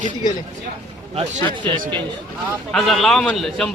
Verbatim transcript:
किती गेले आठशे एक्क्याऐंशी हजार लावा म्हणलं शंभर